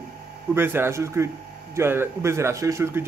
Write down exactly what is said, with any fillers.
ou bien c'est la chose que ou bien c'est la seule chose que Dieu